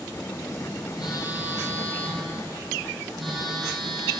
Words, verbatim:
(no speech)